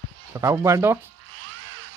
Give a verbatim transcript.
So kamu bantu?